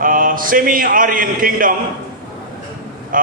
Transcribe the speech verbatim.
uh, semi-Aryan kingdom